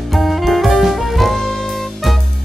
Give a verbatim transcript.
(no speech)